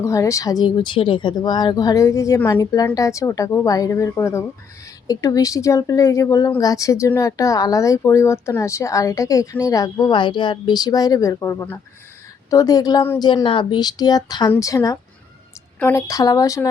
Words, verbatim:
ঘরে সাজিয়ে গুছিয়ে রেখে দেবো। আর ঘরে ওই যে যে মানি প্লান্টটা আছে ওটাকেও বাইরে বের করে দেবো। একটু বৃষ্টি জল পেলে এই যে বললাম গাছের জন্য একটা আলাদাই পরিবর্তন আসে। আর এটাকে এখানেই রাখবো বাইরে, আর বেশি বাইরে বের করব না। তো দেখলাম যে না বৃষ্টি আর থামছে না, অনেক থালা বাসন